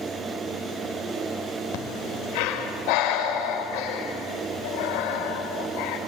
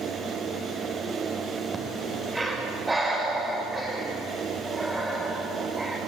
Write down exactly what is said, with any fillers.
(no speech)